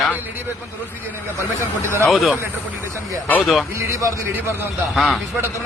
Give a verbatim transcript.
ಹೌದು ಹೌದು ಇಲ್ಲಿ ಹಿಡಿಬಾರ್ದು ಇಲ್ಲಿ ಹಿಡಿಬಾರ್ದು ಅಂತ